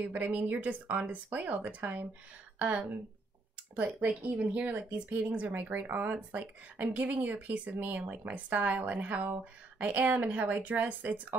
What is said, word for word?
but I mean, you're just on display all the time. Um, but like even here, like these paintings are my great aunts. Like I'm giving you a piece of me and like my style and how I am and how I dress. It's all